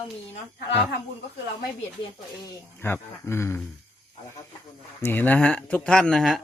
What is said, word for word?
มีเนาะเราทำบุญก็คือเราไม่เบียดเบียนตัวเองครับอืมนี่นะฮะทุกท่านนะฮะ